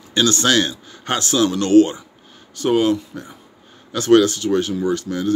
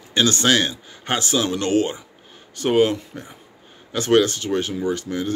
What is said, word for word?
in the sand, hot sun with no water. So, uh, yeah, that's the way that situation works, man.